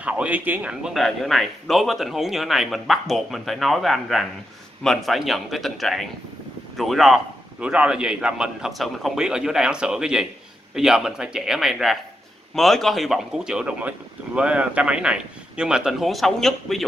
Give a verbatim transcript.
hỏi ý kiến ảnh vấn đề như thế này. Đối với tình huống như thế này mình bắt buộc mình phải nói với anh rằng mình phải nhận cái tình trạng rủi ro. Rủi ro là gì? Là mình thật sự mình không biết ở dưới đây nó sửa cái gì. Bây giờ mình phải chẻ main ra mới có hy vọng cứu chữa được với cái máy này. Nhưng mà tình huống xấu nhất, ví dụ